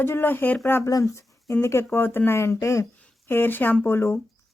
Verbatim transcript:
రోజుల్లో hair problems ఎందుకు ఎక్కువ అవుతున్నాయంటే హెయిర్ షాంపూలు,